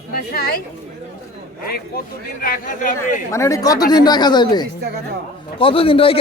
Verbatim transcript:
মানে কতদিন রাখা যাবে কতদিন রাখা